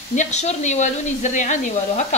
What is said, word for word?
ني قشور ني والو ني زريعه ني والو هكا